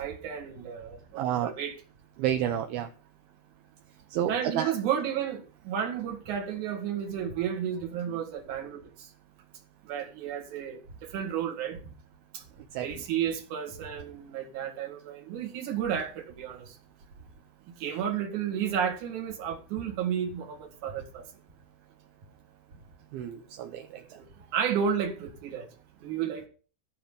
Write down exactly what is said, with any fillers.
height and uh, uh, weight. weight and all. Yeah. So uh, And he was that good. Even one good category of him which is weird. He's different was that Bangalore Days, where he has a different role, right? Very exactly. serious person like that type of guy. Well, he's a good actor to be honest. He came out little. His actual name is Abdul Hamid Muhammad Fahad Fasi. Hmm, something like that. I don't like Prithviraj. Do you like?